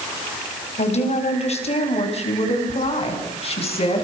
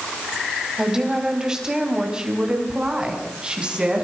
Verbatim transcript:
"I do not understand what you would imply," she said.